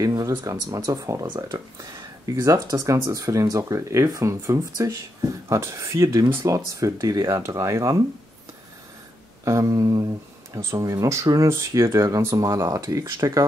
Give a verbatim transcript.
drehen wir das Ganze mal zur Vorderseite. Wie gesagt, das Ganze ist für den Sockel elf fünfundfünfzig, hat vier D I M-Slots für D D R drei RAM. Ähm, was haben wir noch Schönes? Hier der ganz normale A T X-Stecker.